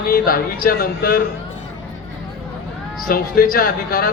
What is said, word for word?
मी दहावीच्या नंतर संस्थेच्या अधिकारात